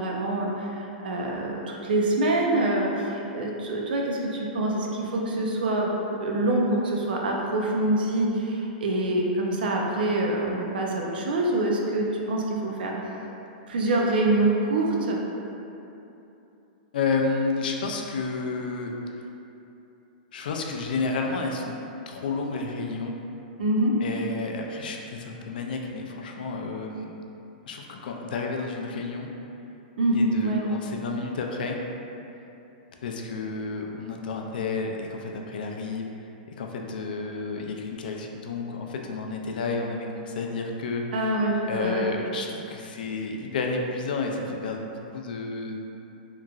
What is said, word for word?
Vraiment, heu, toutes les semaines, heu heu, t toi, qu'est-ce que tu penses? Est-ce qu'il faut que ce soit, heu, long pour que ce soit approfondi et comme ça après, heu, on passe à autre chose? Ou est-ce que tu penses qu'il faut faire plusieurs réunions courtes? Hem, je pense que je pense que généralement elles sont trop longues les réunions Mmh mh. et après je suis peut-être un peu maniaque mais franchement, hem, je trouve que quand d'arriver dans une réunion Mmh et mh. de Ouais. commencer vingt minutes après parce qu'on attend un tel et qu'en fait après il arrive et qu'en fait, heu, il y a quelqu'un qui arrive sur donc en fait on en était là et on avait commencé à dire que, Ah ouais, ouais, ouais. heu, je trouve que c'est hyper épuisant et ça fait perdre beaucoup de